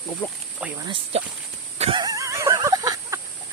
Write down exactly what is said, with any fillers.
Goblok. Woi, panas, Cok.